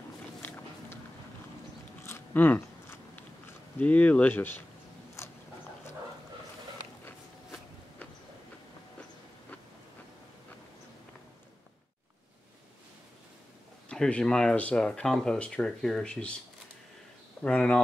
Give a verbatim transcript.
Mmm. Delicious. Here's Yamaya's uh, compost trick here. She's running all